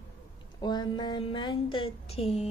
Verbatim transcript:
我慢慢的听。